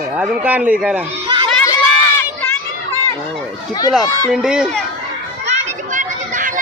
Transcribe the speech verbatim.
अजून काय आणलं इकायला? चिकूला पिंडी